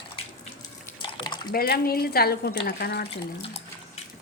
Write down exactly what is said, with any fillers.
బెల్లం నీళ్ళు చల్లుకుంటున్నా కనబడుతుంది.